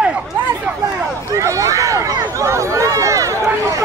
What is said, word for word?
That's the flag.